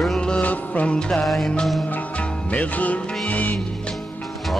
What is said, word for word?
Her love from dying misery